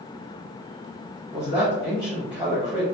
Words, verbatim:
Was that ancient Kala Crit